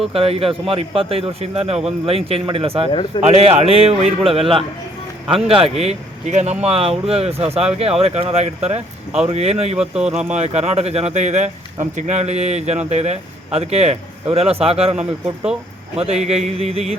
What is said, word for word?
ಈಗ ಸುಮಾರು ಇಪ್ಪತ್ತೈದು ವರ್ಷದಿಂದ ಒಂದು ಲೈನ್ ಚೇಂಜ್ ಮಾಡಿಲ್ಲ ಸರ್, ಹಳೆ ಹಳೆ ವೈರ್ಗಳು ಅವೆಲ್ಲ. ಹಂಗಾಗಿ ಈಗ ನಮ್ಮ ಹುಡುಗ ಸಾವಿಗೆ ಅವರೇ ಕಾರಣರಾಗಿರ್ತಾರೆ. ಅವ್ರಿಗೆ ಏನು ಇವತ್ತು ನಮ್ಮ ಕರ್ನಾಟಕ ಜನತೆ ಇದೆ, ನಮ್ಮ ಚಿಕ್ಕನಹಳ್ಳಿ ಜನತೆ ಇದೆ, ಅದಕ್ಕೆ ಇವರೆಲ್ಲ ಸಹಕಾರ ನಮಗೆ ಕೊಟ್ಟು ಮತ್ತು ಈಗ ಇದು ಇದು ಈ